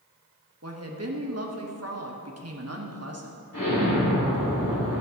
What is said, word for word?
What had been a lovely frolic became an unpleasant.